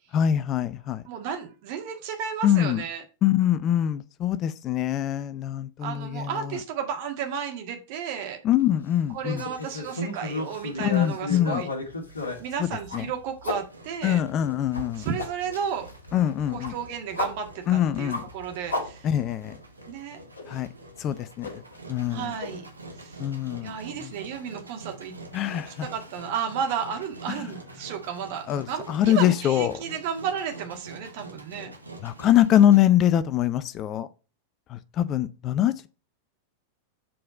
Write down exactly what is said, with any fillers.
はいはいはい。もう、なん全然違いますようん。ね。うんうん、そうですね。なんともあの、もう、アーティス言えない。トがバーンって前に出て、うんうんこれがうん。私の世界よみたいなのがすうんうん。ごい、皆さんそうですね。色濃くあっうんて、うんうんうん。それぞれの、うんうんこう、うん。表現で頑張ってうたっていうとんうん。ころでええええええ。ね。はい、そうですね。うん。はい。うん。いや、いいですね。ユーミンのコンサートい行きたかったな。あ、まだあるあるんでしょうか、まだ。あ、がん今も現あるでしょう。役で頑張られてますよね、多分ね。なかなかの年齢だと思いますよ。た多分ななじゅ